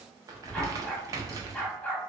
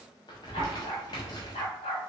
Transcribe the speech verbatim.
(no speech)